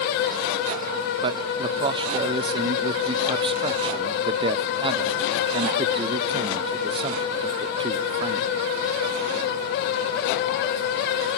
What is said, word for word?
But Leproster listened with deep abstraction of the deaf abbot and quickly returned to the subject of the two friends.